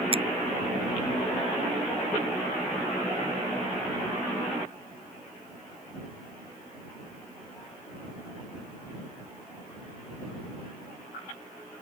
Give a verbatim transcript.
(no speech)